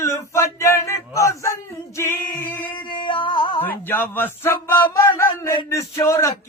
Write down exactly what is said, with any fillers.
फजण को जंजीर तुंहिंजा वसब वणनि ॾिसो रखी